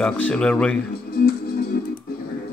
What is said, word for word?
Auxiliary